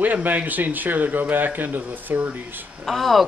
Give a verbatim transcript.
We have magazines here that go back into the thirties. Oh.